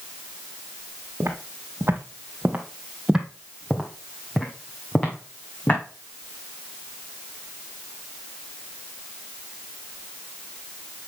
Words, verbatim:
(no speech)